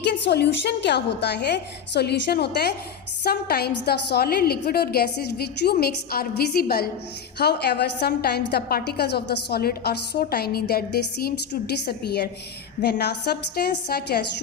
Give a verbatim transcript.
लेकिन सॉल्यूशन क्या होता है? सॉल्यूशन होता है समटाइम्स द सॉलिड, लिक्विड और gases which you mix are visible, however sometimes the particles of the solid are so tiny that they seems to disappear when a substance such as